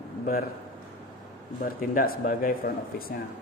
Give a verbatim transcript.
ber, bertindak sebagai front office-nya.